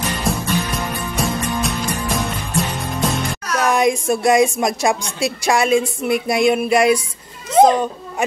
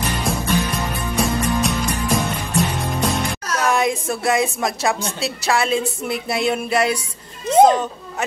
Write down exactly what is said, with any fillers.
Guys, so guys, mag chopstick challenge make ngayon guys. So